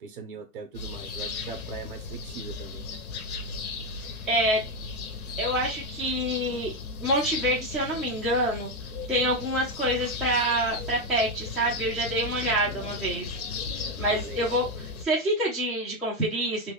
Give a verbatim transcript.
Pensando em hotel e tudo mais. Eu acho que a praia é mais flexível também. É, eu acho que Monte Verde, se eu não me engano, tem algumas coisas pra, pra pet, sabe? Eu já dei uma olhada uma vez. Mas eu vou... Você fica de, de conferir isso e